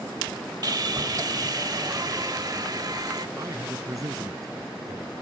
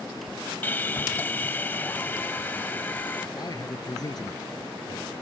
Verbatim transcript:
I have a provision.